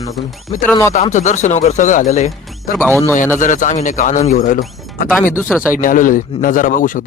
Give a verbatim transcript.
मित्रांनो आता आमचं दर्शन वगैरे सगळं आलेलं आहे. तर भावांनो या नजाऱ्याचा आम्ही नाही का आनंद घेऊ राहिलो. आता आम्ही दुसऱ्या साईडने आलेलो आहे. नजारा बघू शकतो.